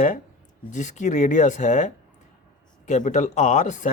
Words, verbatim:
है जिसकी रेडियस है कैपिटल आर